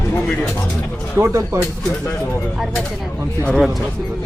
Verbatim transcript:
Total participates ಅರವತ್ತು ಜನ.